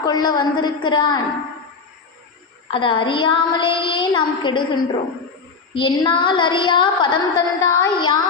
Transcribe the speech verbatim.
கொள்ள வந்திருக்கிறான். அதை அறியாமலேயே நாம் கெடுகின்றோம். என்னால் அறியா பதம் தந்தாய் யாம்